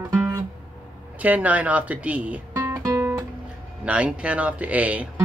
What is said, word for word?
ten nine off to D, nine ten off to A,